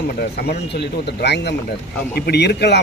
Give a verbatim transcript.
பண்றாரு. சமரன் சொல்லிட்டு ஒரு டிராயிங் தான் பண்றாரு. இப்படி இருக்கலாம்